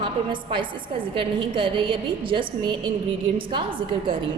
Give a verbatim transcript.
यहाँ पे मैं स्पाइसेस का जिक्र नहीं कर रही, अभी जस्ट मेन इंग्रेडिएंट्स का जिक्र कर रही हूँ।